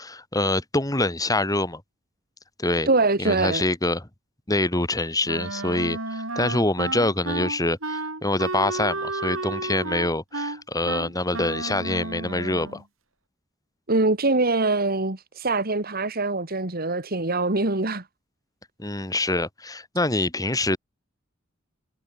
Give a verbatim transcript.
呃，冬冷夏热嘛。对，对因为它是对，一个内陆城市，所以，但是我们这儿可能就是因为我在巴塞嘛，所以冬天没有，呃，那么冷，夏天也没那么热吧。嗯，这面夏天爬山，我真觉得挺要命的。嗯，是。那你平时